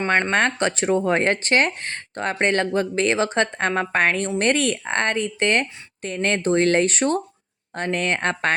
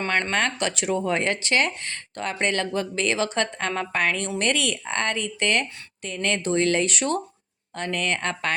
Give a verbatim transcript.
પ્રમાણમાં કચરો હોય જ છે. તો આપણે લગભગ બે વખત આમાં પાણી ઉમેરી આ રીતે તેને ધોઈ લઈશું અને આ પાણી